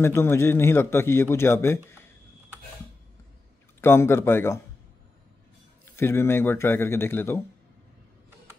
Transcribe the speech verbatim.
में तो मुझे नहीं लगता कि ये कुछ यहाँ पे काम कर पाएगा, फिर भी मैं एक बार ट्राई करके देख लेता हूँ।